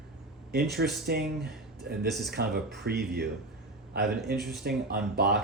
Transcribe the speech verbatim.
interesting, and this is kind of a preview, I have an interesting unboxing